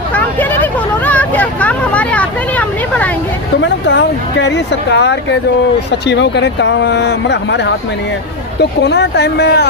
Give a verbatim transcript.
काम के लिए भी बोलो ना, काम हमारे हाथ में नहीं, हम नहीं बढ़ाएंगे। तो मैडम काम कह रही है सरकार के जो सचिव है वो कह रहे काम मतलब हमारे हाथ में नहीं है, तो कोरोना टाइम में